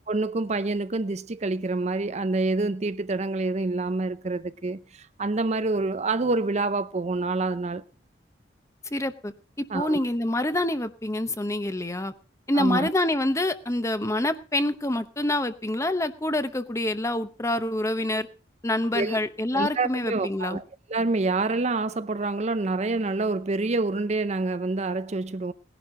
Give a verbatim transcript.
பொண்ணுக்கும், பையனுக்கும் திஷ்டி கழிக்கிற மாரி, அந்த எதுவும் தீட்டு தடங்கள் எதுவும் இல்லாம இருக்கிறதுக்கு, அந்த மாரி ஒரு அது ஒரு விழாவா போகும் நாலாவது நாள். சிறப்பு. இப்போ ஆமா, நீங்க இந்த மருதாணி வைப்பீங்கன்னு சொன்னீங்க இல்லையா? இந்த ஆமா. மருதாணி வந்து அந்த மணப்பெண்ணுக்கு மட்டும் தான் வைப்பீங்களா? இல்ல கூட இருக்கக்கூடிய எல்லா உற்றார், உறவினர், எல் நண்பர்கள் எல்லாருக்குமே எல்லாருமே வைப்பீங்களா? வைப்பாங்க. எல்லாருமே யாரெல்லாம் ஆசைப்படுறாங்களோ, நெறைய நல்ல ஒரு பெரிய உருண்டைய நாங்க வந்து அரைச்சு வச்சுடுவோம்.